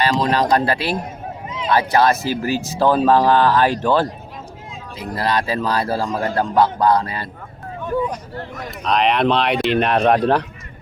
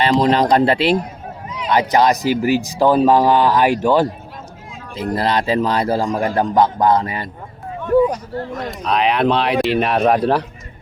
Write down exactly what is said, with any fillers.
Kaya muna ang kandating at saka si Bridgestone mga idol. Tingnan natin mga idol ang magandang bakbaka na yan. Ayan mga idol, inarado na.